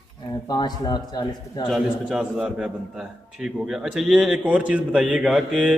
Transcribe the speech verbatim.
पाँच लाख चालीस पचास चालीस पचास हज़ार रुपया बनता है। ठीक हो गया। अच्छा ये एक और चीज़ बताइएगा कि